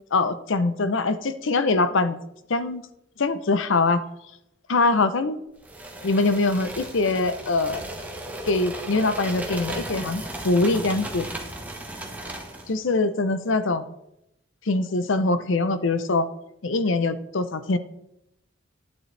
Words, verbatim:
哦，讲真的，哎，就听到你老板这样这样子好啊，他好像你们有没有和一些呃，给你们老板有没有给你们一些好像福利这样子？就是真的是那种平时生活可以用的，比如说你一年有多少天